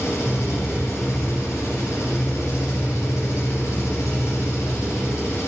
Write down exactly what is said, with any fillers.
(no speech)